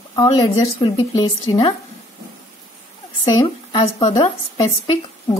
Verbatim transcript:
all ledgers will be placed in a same as per the specific